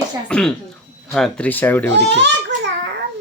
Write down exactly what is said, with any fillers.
हा त्रिशा एवढी एवढी केस